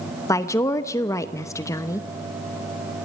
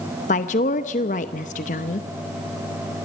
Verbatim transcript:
By George, you're right, Master Johnny.